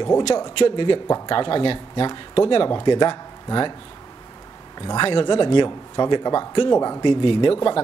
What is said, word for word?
hỗ trợ chuyên cái việc quảng cáo cho anh em nhá. Tốt nhất là bỏ tiền ra. Đấy. Nó hay hơn rất là nhiều so với việc các bạn cứ ngồi bạn tin, vì nếu các bạn